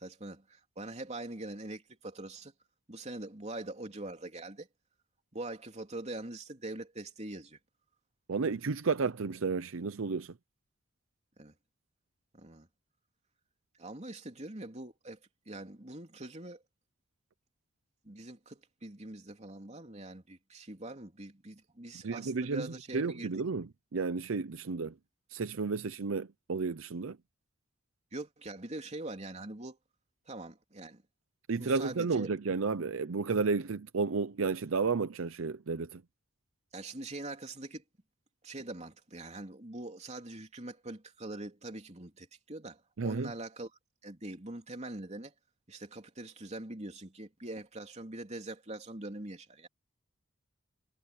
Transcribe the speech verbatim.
Saçma. Bana hep aynı gelen elektrik faturası bu sene de bu ayda o civarda geldi. Bu ayki faturada yalnız işte devlet desteği yazıyor. Bana iki üç kat arttırmışlar her şeyi. Nasıl oluyorsa. Evet. Ama ama işte diyorum ya bu yani bunun çözümü bizim kıt bilgimizde falan var mı? Yani bir, bir şey var mı? Bir, bir, biz Bizim aslında biraz da şey şeye yok gibi değil mi? Yani şey dışında. Seçme ve seçilme olayı dışında. Yok ya bir de şey var yani hani bu tamam yani İtiraz eden ne olacak yani abi? Bu kadar elektrik ol, ol, yani şey dava mı açacaksın şey devlete? Yani şimdi şeyin arkasındaki şey de mantıklı yani hani bu sadece hükümet politikaları tabii ki bunu tetikliyor da Hı-hı. onunla alakalı değil. Bunun temel nedeni işte kapitalist düzen biliyorsun ki bir enflasyon bir de dezenflasyon dönemi yaşar yani.